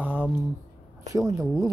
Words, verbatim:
Um, feeling a little